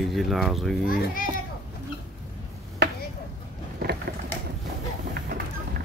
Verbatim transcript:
يجي العظيم.